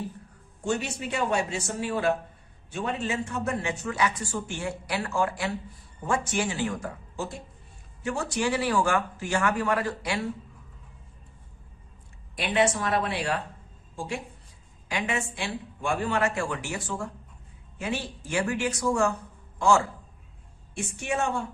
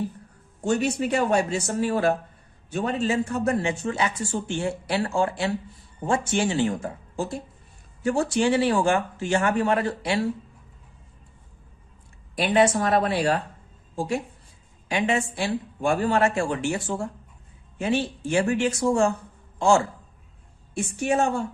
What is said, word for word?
कोई भी इसमें क्या वाइब्रेशन नहीं हो रहा। जो हमारी length of the natural axis होती है एन और एन, वह चेंज नहीं होता। ओके, जब वो चेंज नहीं होगा तो यहां भी हमारा जो एन एन डैश हमारा बनेगा, ओके, एन डैश एन, वह भी हमारा क्या होगा, डीएक्स होगा, यानी यह भी डीएक्स होगा। और इसके अलावा